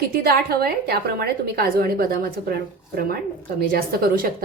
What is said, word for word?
किती दाट हवं आहे त्याप्रमाणे तुम्ही काजू आणि बदामाचं प्र प्रमाण कमी जास्त करू शकता.